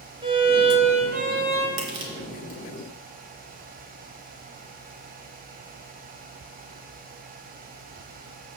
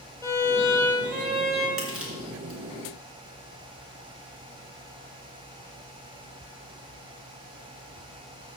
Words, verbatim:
(no speech)